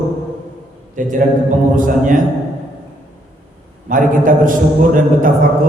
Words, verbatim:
jajaran kepengurusannya. Mari kita bersyukur dan bertafakur